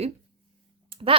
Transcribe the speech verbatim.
that